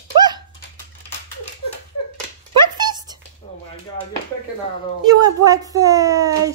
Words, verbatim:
Breakfast? Oh my God, you're picking on them. You want breakfast.